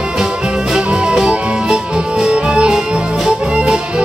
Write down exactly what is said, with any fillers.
(no speech)